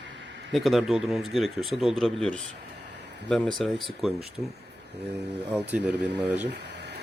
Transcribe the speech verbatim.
Ne kadar doldurmamız gerekiyorsa doldurabiliyoruz. Ben mesela eksik koymuştum. altı ileri benim aracım.